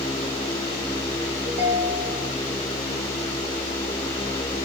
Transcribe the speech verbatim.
(no speech)